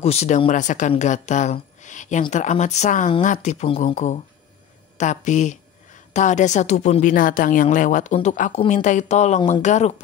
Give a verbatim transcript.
Aku sedang merasakan gatal yang teramat sangat di punggungku. Tapi tak ada satupun binatang yang lewat untuk aku mintai tolong menggaruk